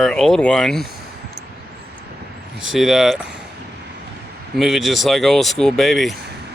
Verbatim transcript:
Our old one, you see that? Move it just like old school, baby.